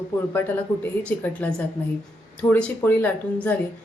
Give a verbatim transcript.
पोळपाटाला कुठेही चिकटला जात नाही। थोडीशी पोळी लाटून झाली